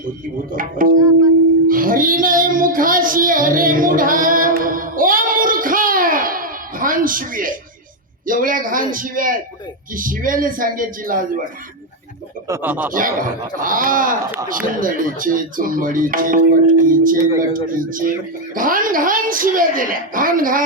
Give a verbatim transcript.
हरी नाही मुखाशी अरे मुढा ओ मूर्खा घाण शिव्या एवढ्या घाण शिव्या की शिव्याने सांगायची लाज वाटते. शिंदडीचे चुंबडीचे पटकीचे लटकीचे घाण घाण शिव्या दिल्या घाण घाण